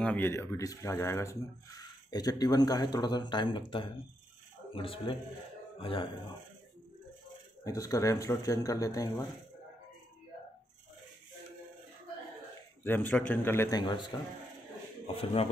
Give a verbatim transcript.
अब ये अभी डिस्प्ले आ जाएगा इसमें। एच एट्टी वन का है, थोड़ा सा टाइम लगता है, डिस्प्ले आ जाएगा। नहीं तो उसका रैम स्लॉट चेंज कर लेते हैं एक बार, रैम स्लॉट चेंज कर लेते हैं एक बार इसका, और फिर मैं